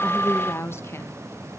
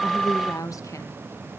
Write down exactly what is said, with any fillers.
I have aroused him.